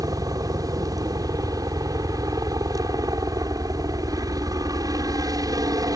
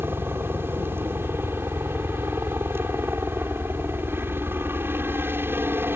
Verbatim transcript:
(no speech)